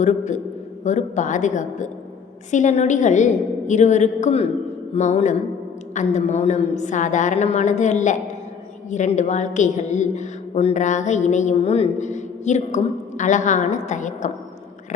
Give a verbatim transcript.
பொறுப்பு, ஒரு பாதுகாப்பு. சில நொடிகள் இருவருக்கும் மௌனம். அந்த மௌனம் சாதாரணமானது அல்ல. இரண்டு வாழ்க்கைகள் ஒன்றாக இணையும் முன் இருக்கும் அழகான தயக்கம்.